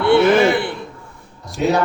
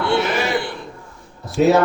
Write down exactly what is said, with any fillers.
সে